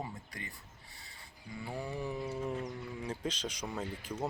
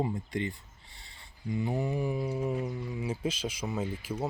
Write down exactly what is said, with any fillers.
метрів. Ну, не пише, що милі, кілометр.